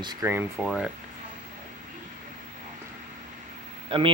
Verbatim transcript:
Screamed for it. I mean,